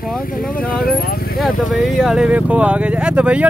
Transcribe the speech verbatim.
ਇਹ ਦੁਬਈ वाले वेखो आ गए। दुबई